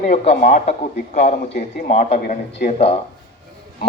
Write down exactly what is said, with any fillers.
యొక్క మాటకు ధిక్కారము చేసి మాట వినని చేత